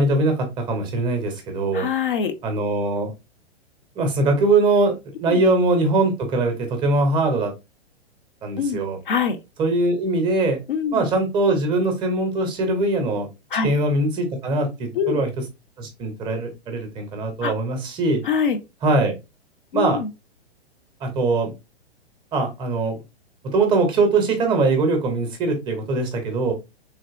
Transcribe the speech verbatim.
認めなかったかもしれないですけど、はい。あの、ま、その学部の内容も日本と比べてとてもハードだったんでうん、すよ。はい。そういう意味で、まあ、うん。ちゃんと自分の専門としている分野の知はい。見は身についたかなっていうところうん。は一つポジティブに捉えるられる点かなとはあ、思いますし、はい。はい。まうん。あ、あと、まあ、あの、もともと目標としていたのは英語力を身につけるっていうことでしたけど